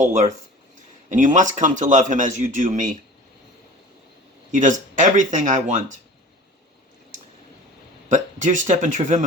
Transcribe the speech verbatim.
whole earth. And you must come to love him as you do me. He does everything I want. But dear Stepan Trofimovic,